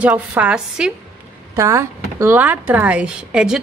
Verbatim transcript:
de alface, tá? Lá atrás é de